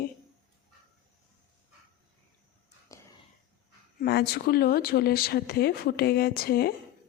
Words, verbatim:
মাছগুলো ঝোলের সাথে ফুটে গেছে।